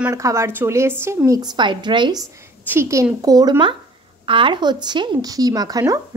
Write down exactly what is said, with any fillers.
আমার খাবার চলে এসছে mix fried rice, chicken korma আর হচ্ছে ঘি মাখানো